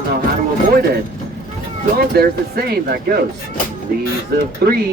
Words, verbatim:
Know how to avoid it. So there's the saying that goes, leaves of three.